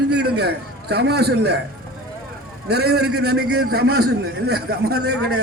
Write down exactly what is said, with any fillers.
தமாஷ் இல்ல நிறைய பேருக்கு நினைக்க தமாஷ் இல்ல தமாஷே கிடையாது.